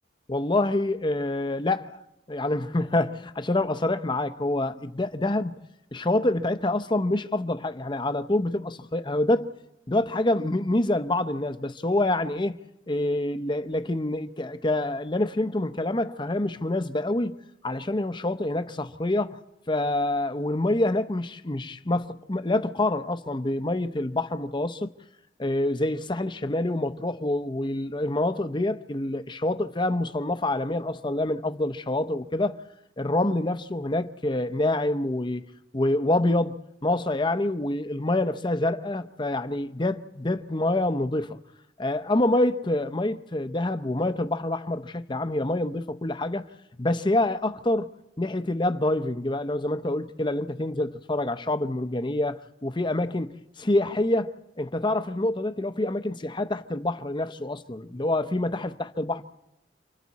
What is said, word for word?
والله آآ لأ، يعني عشان أبقى صريح معاك، هو الد دهب الشواطئ بتاعتها أصلًا مش أفضل حاجة، يعني على طول بتبقى صخرية هو دَوّة دَوّة حاجة م ميزة لبعض الناس، بس هو يعني إيه، آآ ل لكن ك ك اللي أنا فهمته من كلامك، فهي مش مناسبة أوي، علشان هي الشواطئ هناك صخرية، ف والمَيّة هناك مش مش ما تق لا تُقارن أصلًا بمَيّة البحر المتوسط، آآ زي الساحل الشمالي ومطروح و وال المناطق ديّة ال الشواطئ فيها مصنّفة عالميًا أصلًا إنها من أفضل الشواطئ وكده، الرمل نفسه هناك ناعم و و وأبيض ناصع يعني، والمَيّة نفسها زرقا، فيعني ديّة ديّة مَيّة نضيفة. آآ أمّا مَيّة مَيّة دهب ومَيّة البحر الأحمر بشكل عام، هي مَيّة نضيفة وكل حاجة، بس هي أكتر ناحية اللي هي الdiving بقى، اللي هو زي ما أنت قُلت كده، اللي أنت تنزل تتفرّج على الشعب المرجانية، وفي أماكن سياحية، أنت تعرف النقطة ديّة، اللي هو في أماكن سياحية تحت البحر نفسه أصلًا، اللي هو في متاحف تحت البحر.